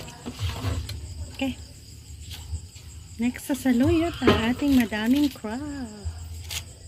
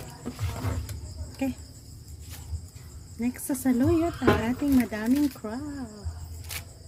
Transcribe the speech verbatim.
Okay. Next sa saluyot ang ating madaming crab.